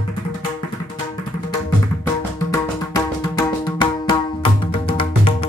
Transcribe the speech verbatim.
(no speech)